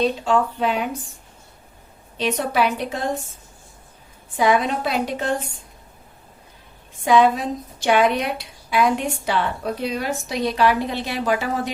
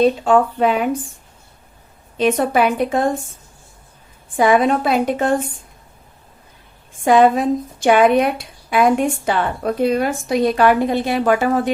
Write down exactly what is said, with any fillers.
Eight of Wands, Ace of Pentacles, Seven of Pentacles, Seven, Chariot and the Star. Okay viewers, तो ये card निकल के आए bottom of the